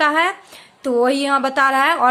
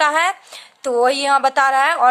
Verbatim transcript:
है, तो वही यहाँ बता रहा है। और